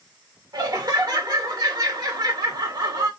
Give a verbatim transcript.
(no speech)